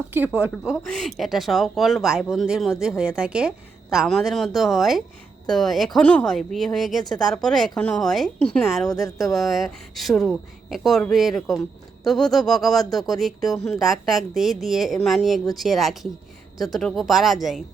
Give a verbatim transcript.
কি বলবো, এটা সকল ভাই বোনদের মধ্যে হয়ে থাকে, তা আমাদের মধ্যে হয়, তো এখনও হয়, বিয়ে হয়ে গেছে তারপরে এখনও হয়, আর ওদের তো শুরু করবে এরকম। তবু তো বকাবাধ্য করি, একটু ডাক টাক দিয়ে দিয়ে মানিয়ে গুছিয়ে রাখি যতটুকু পারা যায়।